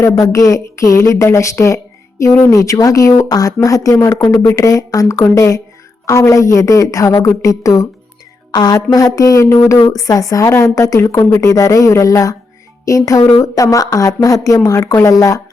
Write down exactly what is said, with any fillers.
ಬಗ್ಗೆ ಕೇಳಿದ್ದಳಷ್ಟೇ. ಇವಳು ನಿಜವಾಗಿಯೂ ಆತ್ಮಹತ್ಯೆ ಮಾಡ್ಕೊಂಡು ಬಿಟ್ರೆ ಅಂದ್ಕೊಂಡೆ ಅವಳ ಎದೆ ಧವಗುಟ್ಟಿತ್ತು. ಆತ್ಮಹತ್ಯೆ ಎನ್ನುವುದು ಸಸಾರ ಅಂತ ತಿಳ್ಕೊಂಡ್ಬಿಟ್ಟಿದ್ದಾರೆ ಇವರೆಲ್ಲ. ಇಂಥವ್ರು ತಮ್ಮ ಆತ್ಮಹತ್ಯೆ ಮಾಡ್ಕೊಳ್ಳಲ್ಲ,